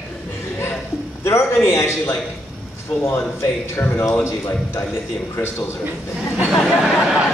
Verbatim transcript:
There aren't any actually like full-on fake terminology like dilithium crystals or anything.